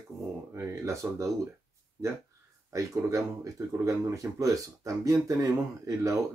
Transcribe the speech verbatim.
como eh, la soldadura, ¿ya? Ahí colocamos, estoy colocando un ejemplo de eso. También tenemos en la,